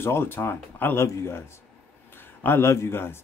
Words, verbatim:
all the time. I love you guys. I love you guys.